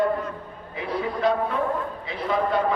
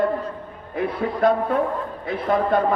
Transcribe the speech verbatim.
এই সিদ্ধান্ত এই সরকার